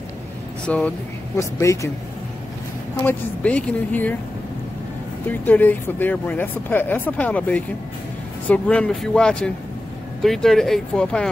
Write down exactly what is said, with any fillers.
So what's bacon? How much is bacon in here? three thirty-eight for their brand. That's a that's a pound of bacon. So Grim, if you're watching, three thirty-eight for a pound.